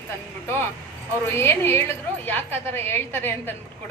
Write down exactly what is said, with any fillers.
ಅಂದ್ಬಿಟ್ಟು ಅವರು ಏನು ಹೇಳಿದ್ರು ಯಾಕೆ ಆ ಥರ ಹೇಳ್ತಾರೆ ಅಂತ ಅಂದ್ಬಿಟ್ಟು ಕೂಡ